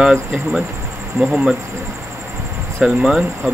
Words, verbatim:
Raj Ahmad, Mohammad Salman,